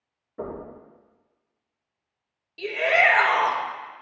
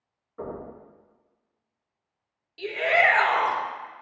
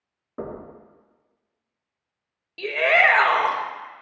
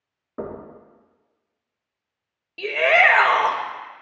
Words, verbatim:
Yeah!